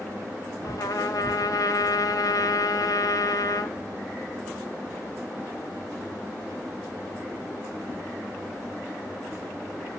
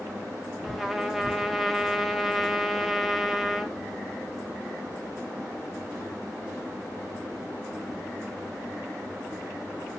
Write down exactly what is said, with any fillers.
(no speech)